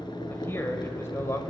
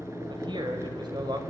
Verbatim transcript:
Here is no longer